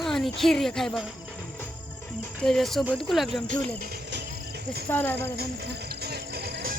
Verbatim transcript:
आणि खीर एक आहे बघा, त्याच्यासोबत गुलाबजाम ठेवले ते चालू आहे बघा.